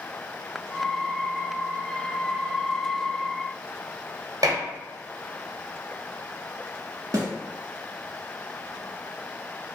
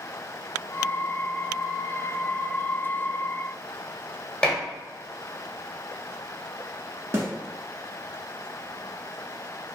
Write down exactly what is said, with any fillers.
(no speech)